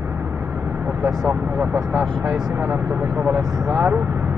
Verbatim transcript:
Ott lesz az akasztás helyszíne, nem tudom, hogy hova lesz az áru.